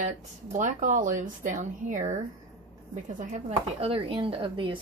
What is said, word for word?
Black olives down here because I have them at the other end of these